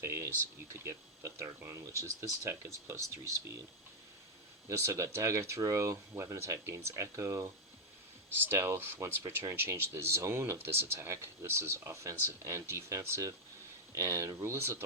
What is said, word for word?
phase, you could get the third one, which is this attack gets plus three speed. You also got Dagger Throw, weapon attack gains Echo, Stealth, once per turn change the zone of this attack. This is offensive and defensive, and Rulers Authority